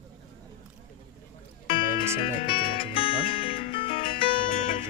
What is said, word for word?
Bayan misalnya ikuti lagi depan.